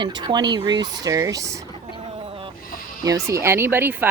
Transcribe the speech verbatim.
and twenty roosters. You don't see anybody fighting.